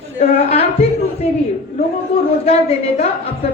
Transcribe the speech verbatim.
आर्थिक रूप से भी लोगों को रोजगार देने का अवसर